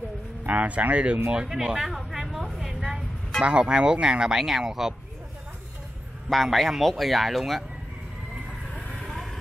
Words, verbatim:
À, sẵn đây đường mua. Cái này mua. ba hộp hai mươi mốt ngàn đây. ba hộp hai mươi mốt ngàn là bảy ngàn một hộp. ba bảy hai mươi mốt y dài luôn á.